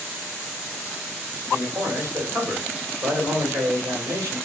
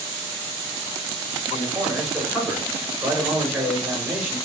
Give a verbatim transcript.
in the corner, it's a cupboard. So I have a momentary examination.